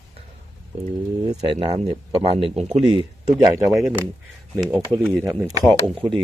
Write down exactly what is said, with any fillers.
เออใส่น้ำเนี่ยประมาณหนึ่งองคุลีทุกอย่างจะไว้ก็หนึ่งหนึ่งองคุลีครับหนึ่งข้อองคุลี